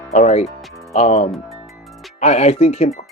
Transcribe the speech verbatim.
All right. Um, I, I think him